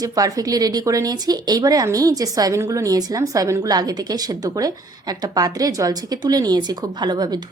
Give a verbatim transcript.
যে perfectly ready করে নিয়েছি। এইবারে আমি যে সয়াবিনগুলো নিয়েছিলাম, সয়াবিনগুলো আগে থেকে সেদ্ধ করে একটা পাত্রে জল ছেঁকে তুলে নিয়েছি খুব ভালোভাবে